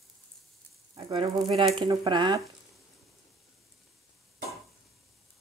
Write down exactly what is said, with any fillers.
Agora eu vou virar aqui no prato.